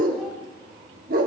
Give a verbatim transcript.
(no speech)